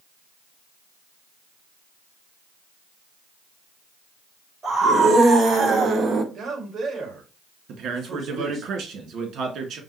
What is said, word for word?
Down there. The parents were devoted Christians who had taught their ch-